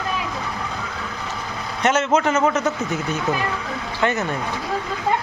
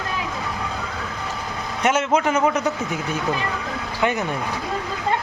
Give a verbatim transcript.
ह्याला बी बोटानं बोट दखते किती करून आहे का नाही.